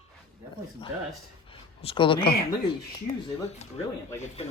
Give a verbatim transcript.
Definitely some dust. Let's go look. Man, look at these shoes. They look brilliant. Like it's been